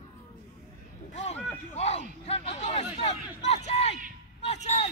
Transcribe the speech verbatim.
Whoa! Whoa! Matty! Matty!